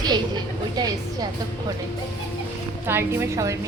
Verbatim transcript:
এই যে ওইটা এসছে এতক্ষণে। তো আলটিমেট সবাই